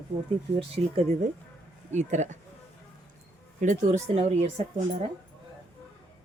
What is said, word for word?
ಪೂರ್ತಿ pure silk ಅದಿದು ಈ ಥರ ಹಿಡಿದು ತೋರಿಸ್ತೀನಿ. ಅವ್ರು ಏರ್ಸಕ್ಕೆ ತೊಗೊಂಡಾರ.